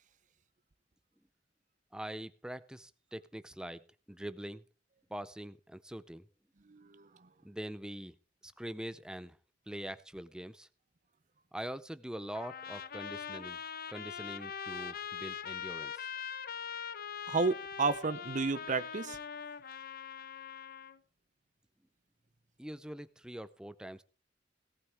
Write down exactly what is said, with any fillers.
I practice techniques like dribbling, passing, and shooting. Then we scrimmage and play actual games. I also do a lot of conditioning, conditioning to build endurance. How often do you practice? Usually three or four times